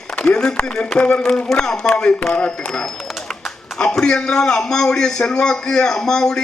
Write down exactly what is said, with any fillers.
எதிர்த்து நிற்பவர்கள் கூட அம்மாவை பாராட்டுகிறார். அப்படி என்றால் அம்மாவுடைய செல்வாக்கு, அம்மாவுடைய